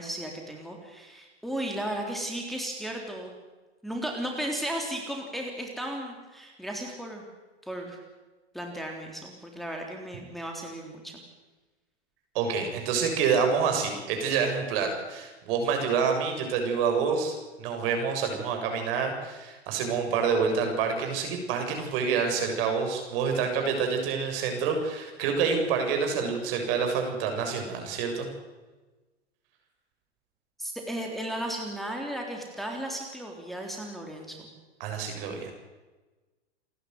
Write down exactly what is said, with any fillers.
necesidad que tengo. Uy, la verdad que sí, que es cierto. Nunca, no pensé así como... Es, es tan... Gracias por, por plantearme eso, porque la verdad que me, me va a servir mucho. Ok, entonces quedamos así. Este ya es un plan. Vos me ayudás a mí, yo te ayudo a vos. Nos vemos, salimos a caminar. Hacemos un par de vueltas al parque. No sé qué parque nos puede quedar cerca a vos. Vos estás en Capiatá, yo estoy en el centro. Creo que hay un parque de la salud cerca de la Facultad Nacional, ¿cierto? Se- eh, en la Nacional, la que está es la ciclovía de San Lorenzo. A la ciclovía.